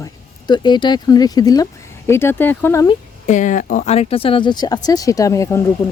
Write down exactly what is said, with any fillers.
হয়। তো এটা এখন রেখে দিলাম। এইটাতে এখন আমি আরেকটা চারা আছে সেটা আমি এখন রোপণ